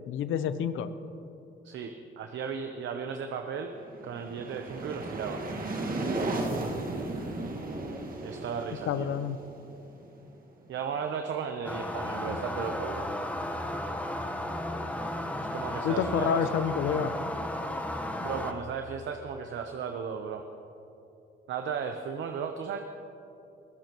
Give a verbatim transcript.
¿Billetes de cinco? Sí, hacía aviones de papel con el billete de cinco y los tiraba. Estaba risa. Cabrón. Y alguna vez lo he hecho con el de diez. Puto forrado está muy color. Pero cuando está de fiesta es como que se la suda todo, bro. La otra vez fuimos, bro, ¿tú sabes?